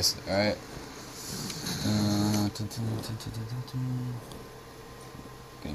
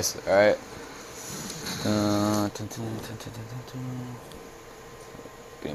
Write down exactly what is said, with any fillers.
Alright. Uh, dun, dun, dun, dun, dun, dun.